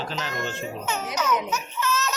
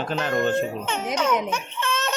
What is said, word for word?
Kena roga syukur.